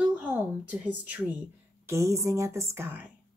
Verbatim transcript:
flew home to his tree, gazing at the sky.